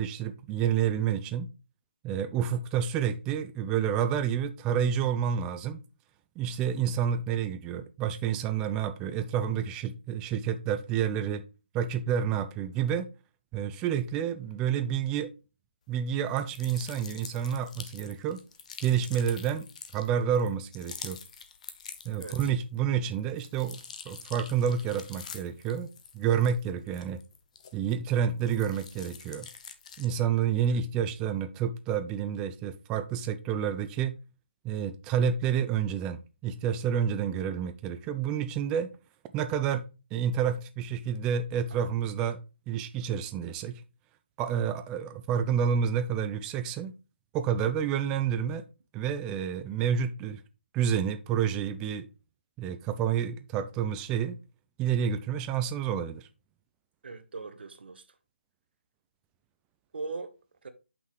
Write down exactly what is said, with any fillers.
değiştirip yenileyebilmen için e, ufukta sürekli böyle radar gibi tarayıcı olman lazım. İşte insanlık nereye gidiyor? Başka insanlar ne yapıyor? Etrafımdaki şir- şirketler, diğerleri, rakipler ne yapıyor gibi e, sürekli böyle bilgi bilgiye aç bir insan gibi insanın ne yapması gerekiyor? Gelişmelerden haberdar olması gerekiyor. E, Bunun Evet. için, bunun için de işte o farkındalık yaratmak gerekiyor. Görmek gerekiyor yani. Y- Trendleri görmek gerekiyor. İnsanlığın yeni ihtiyaçlarını tıpta, bilimde işte farklı sektörlerdeki e, talepleri önceden, ihtiyaçları önceden görebilmek gerekiyor. Bunun için de ne kadar e, interaktif bir şekilde etrafımızda ilişki içerisindeysek, a- e, a- farkındalığımız ne kadar yüksekse o kadar da yönlendirme ve e, mevcut düzeni, projeyi, bir e, kafayı taktığımız şeyi ileriye götürme şansımız olabilir. Evet, doğru diyorsun dostum. O